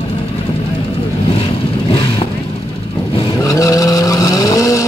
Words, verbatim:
(no speech)